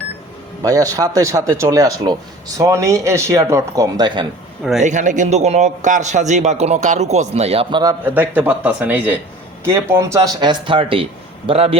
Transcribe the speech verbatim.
ভাইয়া সাথে সাথে চলে আসলো সনি এশিয়া ডট কম। দেখেন এখানে কিন্তু কোনো কারসাজি বা কোনো কারুকাজ নাই, আপনারা দেখতে পাচ্ছেন। এই যে কে পঞ্চাশ এস থার্টি